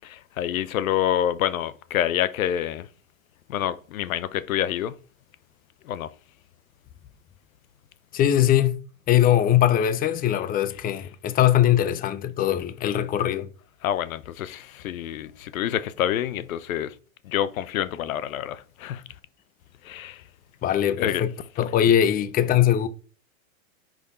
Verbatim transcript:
Ahí solo, bueno, quedaría que, bueno, me imagino que tú ya has ido, ¿o no? Sí, sí, sí. He ido un par de veces y la verdad es que está bastante interesante todo el, el recorrido. Ah, bueno, entonces si, si tú dices que está bien, entonces yo confío en tu palabra, la verdad. Vale, Ok. perfecto. Oye, ¿y qué tan seguro?